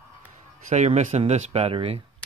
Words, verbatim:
Say you're missing this battery.